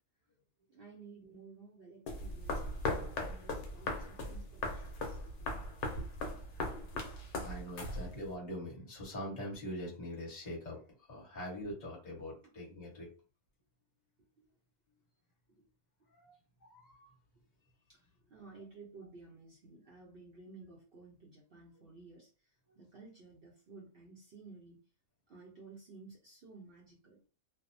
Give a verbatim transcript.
I need more, no, well experienced professionals answering these questions. I know exactly what you mean. So sometimes you just need a shake up. Uh, have you thought about taking a trip? Uh, a trip would be amazing. I have been dreaming of going to Japan for years. The culture, the food, and scenery, uh, it all seems so magical.